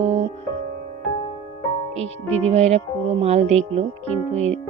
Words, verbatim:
এই দিদিভাইরা পুরো মাল দেখলো, কিন্তু